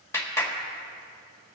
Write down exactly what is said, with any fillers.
(no speech)